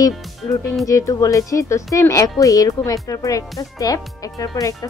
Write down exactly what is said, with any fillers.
routine যেহেতু বলেছি, তো সেম একই এরকম একটার পর একটা স্টেপ একটার পর একটা